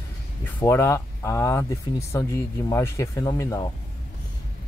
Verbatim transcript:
E fora a definição de, de imagem, que é fenomenal.